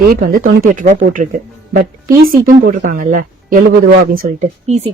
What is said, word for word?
Rate வந்து தொண்ணூத்தி எட்டு ரூபா போட்டிருக்கு. பட் பிசிக்கும் போட்டிருக்காங்கல்ல எழுபது ரூபா அப்படின்னு சொல்லிட்டு பிசி